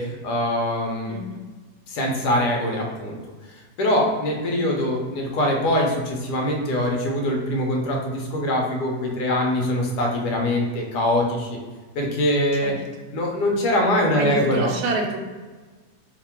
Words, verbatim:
uhm, senza regole appunto. Però nel periodo nel quale poi successivamente ho ricevuto il primo contratto discografico, quei tre anni sono stati veramente caotici, perché Certo. no non c'era mai una Hai dovuto regola. lasciare tu.